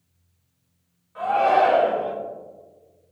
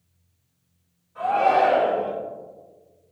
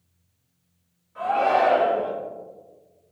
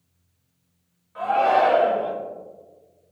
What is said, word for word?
(no speech)